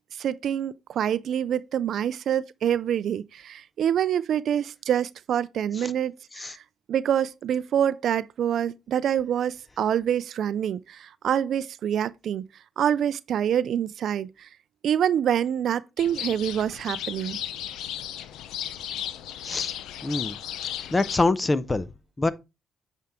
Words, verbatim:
sitting quietly with myself every day, even if it is just for ten minutes, because before that was that I was always running, always reacting, always tired inside, even when nothing heavy was happening. Hmm. That sounds simple, but